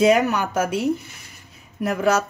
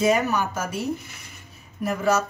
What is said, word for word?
जय माता दी। नवरात्र